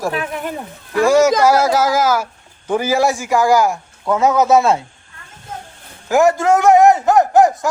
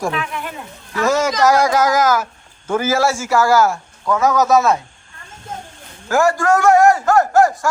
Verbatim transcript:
কাকা কাকা ধরি গেলাইছি কাকা কোনো কথা নাই।